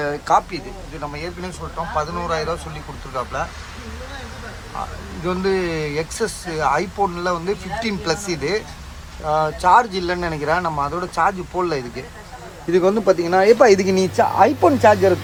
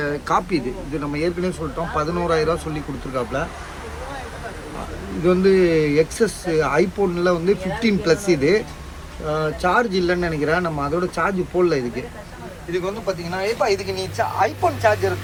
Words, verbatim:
Copy இது இது நம்ம ஏற்கனவே சொல்லிட்டோம், பதினோராயிரம் ரூபா சொல்லி கொடுத்துருக்காப்புல. இது வந்து எக்ஸஸ் ஐஃபோனில் வந்து ஃபிஃப்டீன் ப்ளஸ். இது சார்ஜ் இல்லைன்னு நினைக்கிறேன், நம்ம அதோட சார்ஜ் போடல இதுக்கு. இதுக்கு வந்து பார்த்தீங்கன்னா இப்போ இதுக்கு நீ ஐஃபோன் சார்ஜர்